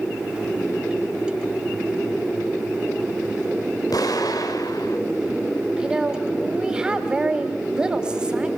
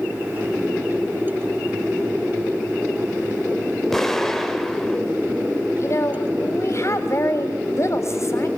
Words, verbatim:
You know, we have very little society.